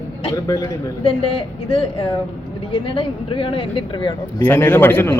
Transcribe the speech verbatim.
ഇതിന്റെ ഇത് D N എയുടെ ഇന്റർവ്യൂ ആണോ എന്റെ ഇന്റർവ്യൂ ആണോ?